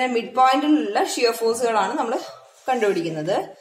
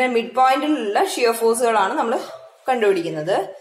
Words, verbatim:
Mid പോയിന്റിലുള്ള shear ഫോഴ്സുകളാണ് നമ്മൾ കണ്ടുപിടിക്കുന്നത്.